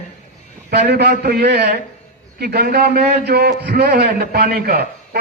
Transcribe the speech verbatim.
पहली बात तो ये है कि गंगा में जो फ्लो है पानी का